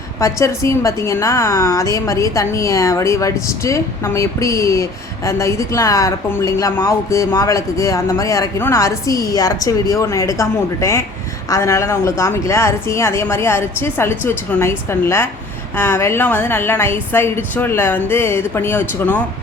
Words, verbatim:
பச்சரிசியும் பார்த்திங்கன்னா அதே மாதிரியே தண்ணியை வடி வடிச்சுட்டு நம்ம எப்படி அந்த இதுக்கெலாம் அரைப்போம் இல்லைங்களா, மாவுக்கு மாவிளக்குக்கு அந்த மாதிரி அரைக்கணும். நான் அரிசி அரைச்ச வீடியோ நான் எடுக்காமல் விட்டுட்டேன், அதனால் நான் உங்களுக்கு காமிக்கல. அரிசியும் அதே மாதிரியே அரைச்சி சளிச்சு வச்சுக்கணும் நைஸ் கண்ணில். வெல்லம் வந்து நல்லா நைஸாக இடிச்சோ இல்லை வந்து இது பண்ணியோ வச்சுக்கணும்.